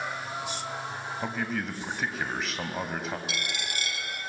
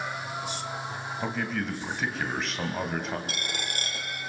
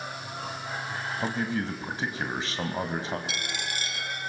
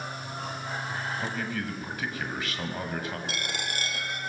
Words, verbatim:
I'll give you the particulars some other time.